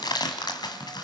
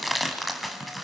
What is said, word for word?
(no speech)